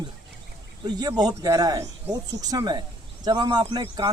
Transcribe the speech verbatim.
तो ये बहुत गहरा है, बहुत सूक्ष्म है। जब हम अपने कान